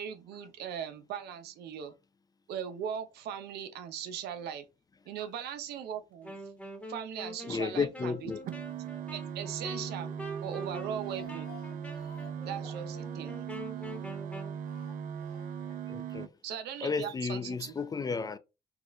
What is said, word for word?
very good um balance in your um work, family and social life. You know, balancing work with family and Yeah, social life can be definitely. difficult but essential for overall well-being. That's just the thing. Okay. So I don't know if you have Honestly, you, something you've to. spoken well, and